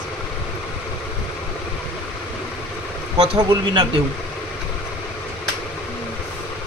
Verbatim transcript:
কথা বলবি না কেউ।